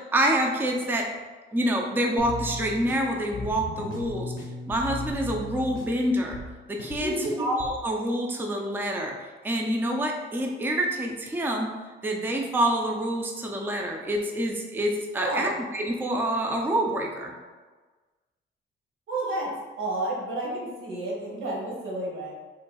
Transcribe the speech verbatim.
I have kids that, you know, they walk the straight and narrow, they walk the rules. My husband is a rule bender. The kids follow a rule to the letter. And you know what? It irritates him that they follow the rules to the letter. It's it's it's uh, aggravating for a, a rule breaker. Well, that's odd, but I can see it in kind of a silly way.